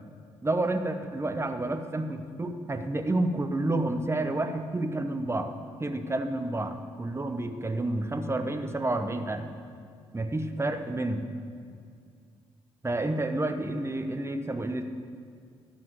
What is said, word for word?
دور انت دلوقتي على موبايلات السامسونج السوق هتلاقيهم كلهم سعر واحد تيبيكال من بعض، تيبيكال من بعض، كلهم بيتكلموا من خمسة وأربعين ل سبعة وأربعين ألف، مفيش فرق بينهم. فانت دلوقتي اللي اللي يكسب واللي